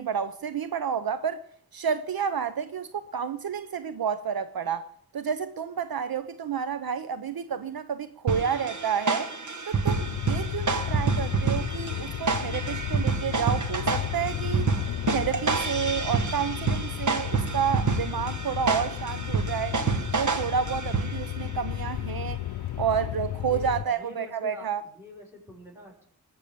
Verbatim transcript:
पढ़ा, उससे भी पढ़ा होगा, पर शर्तिया बात है कि उसको काउंसलिंग से भी बहुत फ़र्क पड़ा। तो जैसे तुम बता रहे हो कि तुम्हारा भाई अभी भी कभी ना कभी खोया रहता है, तो तुम ये क्यों नहीं ट्राई करते हो कि उसको थेरेपिस्ट पे लेके जाओ? हो सकता है कि थेरेपी से और काउंसलिंग से उसका दिमाग थोड़ा और शांत हो जाए, जो थोड़ा बहुत अभी भी उसमें कमियां हैं और खो जाता है वो ये बैठा मतलब बैठा। आप ये वैसे तुमने ना